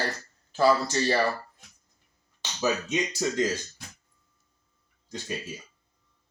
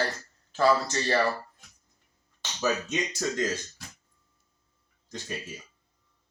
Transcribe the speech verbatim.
talking to y'all. But get to this. This cake here.